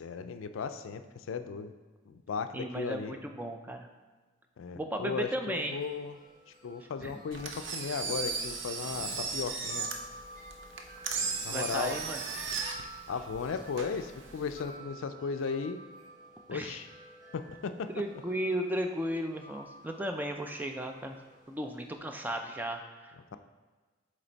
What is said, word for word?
Zero anemia pra sempre, você é doido. O baque Ei, daquilo mas é ali. muito bom, cara. É, Bom pra pô, beber acho que eu também. vou. Acho que eu vou fazer uma coisinha pra comer agora aqui. Vou fazer uma tapioquinha. Na Vai moral. sair, mano. Ah, vou, né, pô? É isso. Fico conversando com essas coisas aí. Oxi. Tranquilo, tranquilo, meu irmão. Eu também vou chegar, cara. Tô dormindo, tô cansado já.